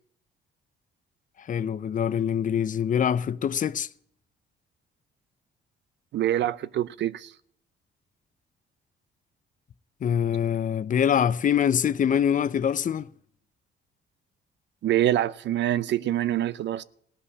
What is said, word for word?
حلو، في الدوري الإنجليزي بيلعب في التوب ستة. بيلعب في التوب ستة. آه بيلعب في مان سيتي، مان يونايتد، أرسنال. بيلعب في مان سيتي، مان يونايتد، ارسنال.